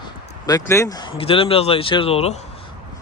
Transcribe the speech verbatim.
Bekleyin. Gidelim biraz daha içeri doğru.